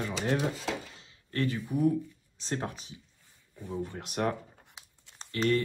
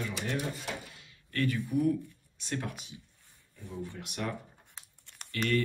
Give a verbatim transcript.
J'enlève. Et du coup, c'est parti. On va ouvrir ça. Et